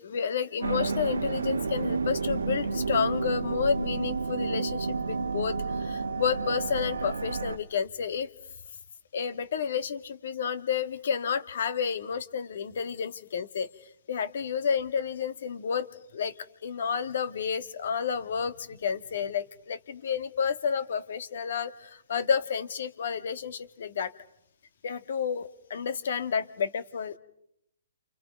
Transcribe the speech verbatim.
we are like emotional intelligence can help us to build stronger, more meaningful relationship with both both personal and professional. We can say if a better relationship is not there, we cannot have a emotional intelligence. We can say we have to use our intelligence in both, like in all the ways, all our works. We can say like let it be any personal or professional or other friendship or relationships like that. We have to understand that better for